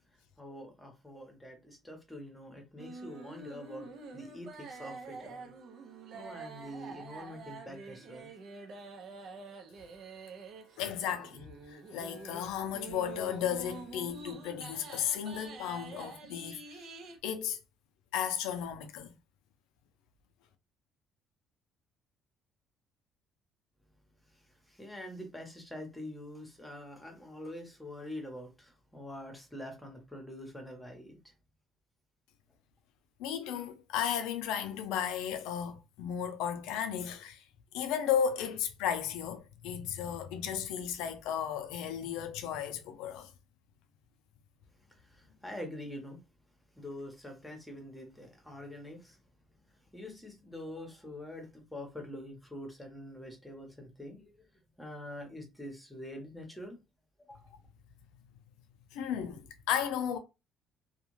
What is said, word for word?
Oh, uh, for that stuff too, you know, it makes you wonder about the ethics of it all. Oh, and the environment impact as well. Exactly. Like uh, how much water does it take to produce a single pound of beef? It's astronomical. Yeah, and the pesticides they use, uh, I'm always worried about what's left on the produce when I buy it. Me too. I have been trying to buy uh, more organic, even though it's pricier. It's uh, it just feels like a healthier choice overall. I agree, you know, though sometimes even the, the organics use this those who had the perfect looking fruits and vegetables and thing. Uh, is this really natural? I know